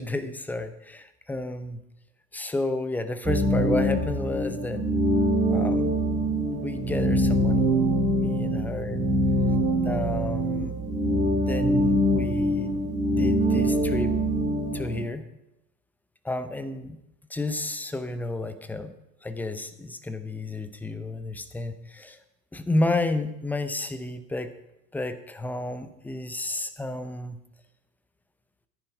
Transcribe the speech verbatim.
Sorry. Um, so yeah, the first part, what happened was that um, we gathered some money, me and her. Um, then we did this trip to here. Um, and just so you know, like uh, I guess it's gonna be easier to understand. My my city back back home is um